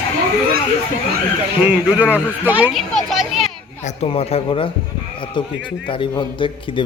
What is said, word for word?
হুম দুজন অসুস্থ। এত মাথা ঘোরা এত কিছু তারই মধ্যে খিদে